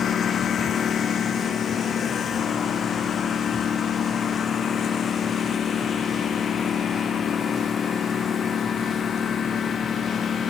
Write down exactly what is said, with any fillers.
(no speech)